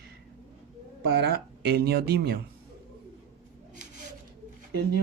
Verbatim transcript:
para el neodimio. El